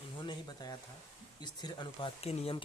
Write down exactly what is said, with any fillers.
इन्होंने ही बताया था स्थिर अनुपात के नियम